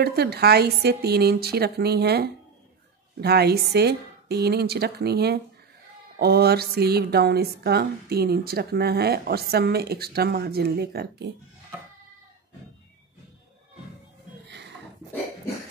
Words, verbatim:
Width ढाई से तीन इंच रखनी है, ढाई से तीन इंच रखनी है और स्लीव डाउन इसका तीन इंच रखना है और सब में एक्स्ट्रा मार्जिन लेकर के।